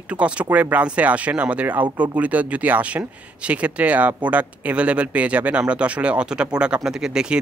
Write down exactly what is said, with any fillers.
একটু কষ্ট করে ব্রাঞ্চে আসেন, আমাদের আউটলেটগুলিতে যদি আসেন সেক্ষেত্রে প্রোডাক্ট অ্যাভেলেবেল পেয়ে যাবেন। আমরা তো আসলে অতটা প্রোডাক্ট আপনাদেরকে দেখিয়ে